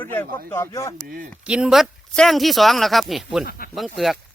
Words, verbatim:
กินเบิดแซงที่สองแล้วครับนี่ปุ่นบังเปลือก